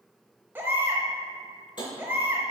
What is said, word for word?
(no speech)